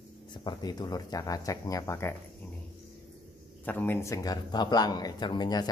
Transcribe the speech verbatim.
Seperti itu lur cara ceknya pakai ini cermin Senggar Baplang, eh, cerminnya